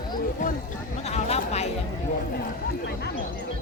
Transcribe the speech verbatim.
มันก็เอาลาบไปเลย